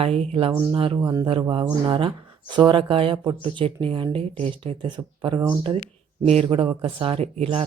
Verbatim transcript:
Hi, ఇలా ఉన్నారు అందరూ బాగున్నారా? సోరకాయ పొట్టు చట్నీ అండి. టేస్ట్ అయితే సూపర్గా ఉంటుంది. మీరు కూడా ఒకసారి ఇలా